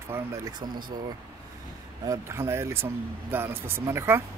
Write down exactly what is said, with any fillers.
för mig liksom, och så han är liksom världens bästa människa.